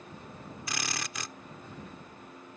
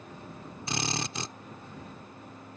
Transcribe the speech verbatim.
(no speech)